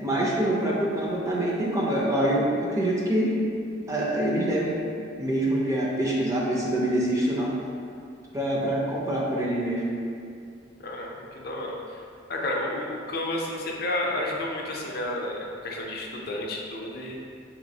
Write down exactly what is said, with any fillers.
Mas pelo próprio campo também tem como. Eu, eu acredito que ah, eles devem mesmo já pesquisar para ver se também existe ou não, para comprar por ele mesmo. Caramba, que da hora. Ah, cara, o, o Canva, assim, sempre a- ajudou muito, assim, na na questão de estudante e tudo.